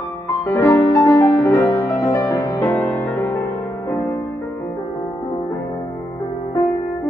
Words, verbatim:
(no speech)